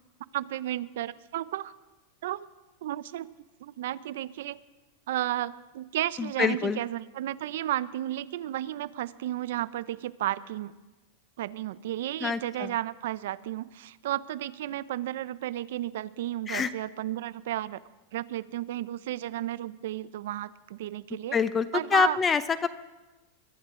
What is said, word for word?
वहाँ पे मैंने डर रखा था, तो मुझे ना कि देखिए अ, कैश ले जाने की बिल्कुल। क्या ज़रूरत है, मैं तो ये मानती हूँ, लेकिन वहीं मैं फँसती हूँ जहाँ पर देखिए पार्किंग करनी होती है, यही एक जगह अच्छा। जहाँ मैं फँस जाती हूँ। तो अब तो देखिए मैं पंद्रह रुपए लेके निकलती ही हूँ घर से और पंद्रह रुपए और रख लेती हूँ, कहीं दूसरी जगह मैं रुक गई तो वहाँ देने के लिए। बिल्कुल, तो और क्या हाँ आपने ऐसा कब